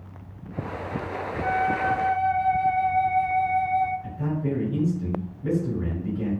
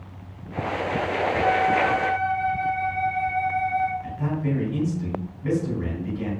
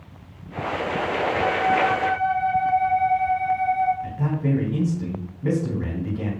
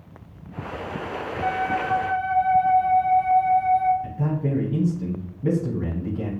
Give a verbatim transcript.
At that very instant, Mister Wren began